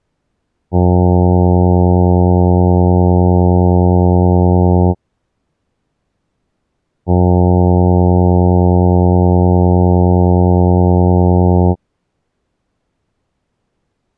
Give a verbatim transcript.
(no speech)